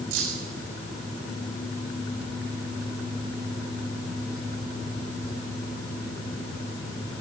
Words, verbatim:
(no speech)